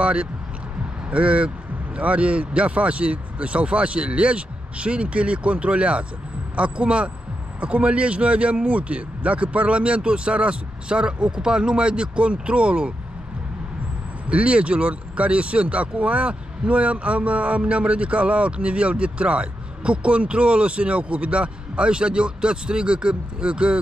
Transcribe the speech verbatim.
Are, are de-a face, sau face legi și încă le controlează. Acum, acum legi noi avem multe. Dacă Parlamentul s-ar ocupa numai de controlul legilor care sunt acum aia, noi am, am, am, ne-am ridicat la alt nivel de trai. Cu controlul să ne ocupe, dar aici de tot strigă că, că